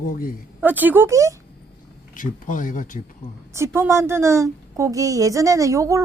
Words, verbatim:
고기. 어, 쥐고기? 지퍼, 이거 지퍼. 지퍼 만드는 고기. 예전에는 요걸로